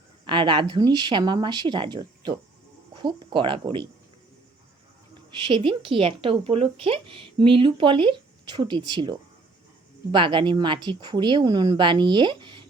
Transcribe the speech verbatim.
আর রাঁধুনি শ্যামা মাসি রাজত্ব, খুব কড়াকড়ি। সেদিন কি একটা উপলক্ষে মিলু পলির ছুটি ছিল। বাগানে মাটি খুঁড়ে উনুন বানিয়ে